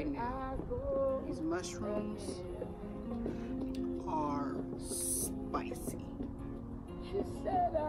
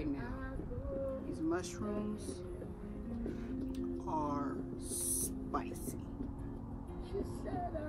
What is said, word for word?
Now these mushrooms are spicy.